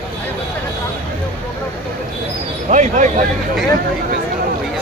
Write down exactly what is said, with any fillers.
भाई भाई